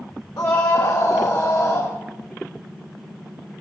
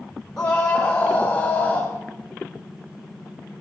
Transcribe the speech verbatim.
(no speech)